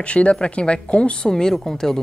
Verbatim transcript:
partida para quem vai consumir o conteúdo